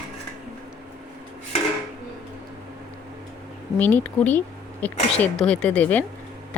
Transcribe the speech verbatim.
Minute কুড়ি একটু সেদ্ধ হতে দেবেন।